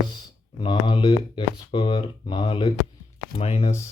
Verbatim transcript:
plus நாலு X power நாலு minus